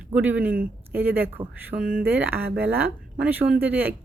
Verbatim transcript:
Good evening. এই যে দেখো সন্ধ্যের বেলা, মানে সন্ধ্যের